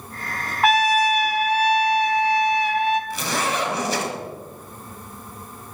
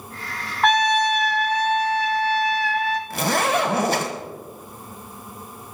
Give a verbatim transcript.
(no speech)